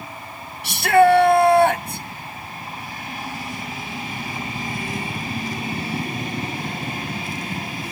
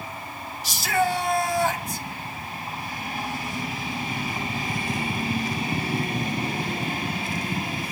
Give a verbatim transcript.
Shit!